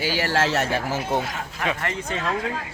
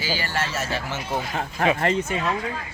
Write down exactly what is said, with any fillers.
Iya lah, ya, Mangkong. How you say hungry?